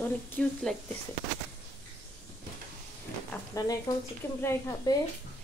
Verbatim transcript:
অনেক কিউট লাগতেছে। আপনারা এখন চিকেন ফ্রাই খাবে